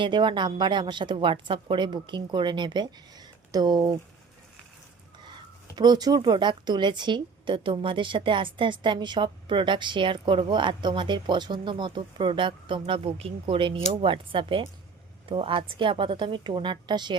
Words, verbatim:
দেওয়া নাম্বারে আমার সাথে হোয়াটসঅ্যাপ করে বুকিং করে নেবে। তো প্রচুর প্রোডাক্ট তুলেছি, তো তোমাদের সাথে আস্তে আস্তে আমি সব প্রোডাক্ট শেয়ার করব। আর তোমাদের পছন্দ মতো প্রোডাক্ট তোমরা বুকিং করে নিও হোয়াটসঅ্যাপে। তো আজকে আপাতত আমি টোনারটা শেয়ার